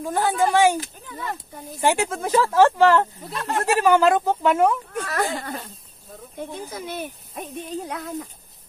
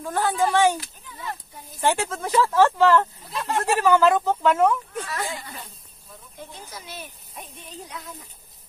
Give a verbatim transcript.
Gunahan gamay. Excited po mo shout out ba? Gusto din mga marupok ba no? Kay kinsa ni? Ay di ilahan na.